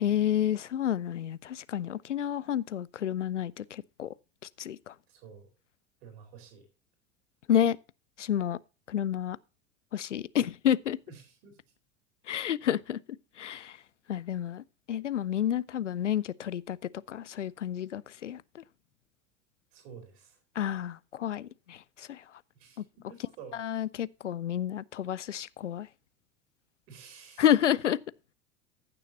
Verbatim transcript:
ええ、そうなんや。確かに沖縄本島は車ないと結構きついかそう、車欲しい。も。ね。私も車欲しい。まあでも、え、でもみんな多分免許取り立てとかそういう感じ学生やったら。そうです。ああ、怖いね。それは。お沖そ縄結構みんな飛ばすし怖い。